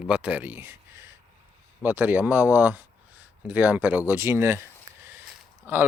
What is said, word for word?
baterii. Bateria mała, dwie amperogodziny, ale